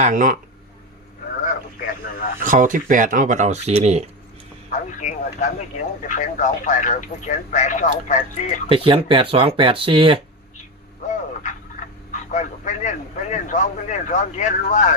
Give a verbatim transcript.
ล่างเนาะเออแปดนั่นละเขาที่แปดเอาบัดเอาสีนี่อันจริงฉันไม่จริงจะเป็นสองแปดเลยไปเขียนแปดสองแปดสี่ไปเขียนแปดสองแปดสี่เออก็เป็นเล่นเป็นเล่นสองเป็นเล่นสองเขียนว่า